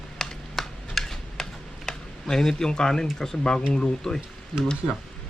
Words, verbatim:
Mainit yung kanin kasi bagong luto eh. Di ba siya?